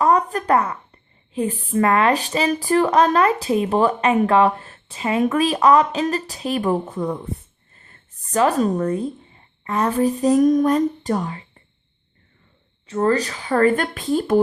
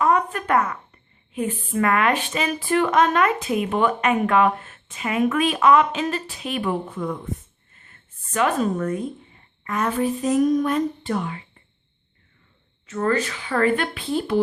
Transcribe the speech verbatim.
off the bat. He smashed into a night table and got tangled up in the tablecloth. Suddenly, everything went dark. George heard the people